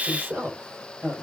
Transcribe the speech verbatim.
himself. Uh,